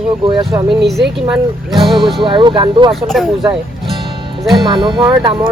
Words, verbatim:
গৈ আছোঁ আমি নিজেই কিমান বেয়া হৈ গৈছোঁ আৰু গানটো আচলতে বুজায় যে মানুহৰ দামৰ